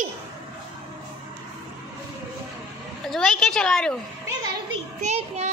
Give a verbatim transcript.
भाई क्या चला रहे हो?